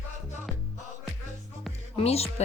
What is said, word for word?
Між